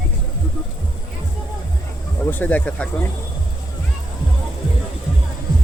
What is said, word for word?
অবশ্যই দেখতে থাকুন।